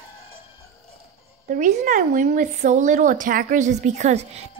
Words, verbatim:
The reason I win with so little attackers is because